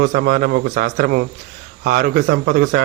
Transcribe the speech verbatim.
సమానం ఒక శాస్త్రము. ఆరోగ్య సంపదకు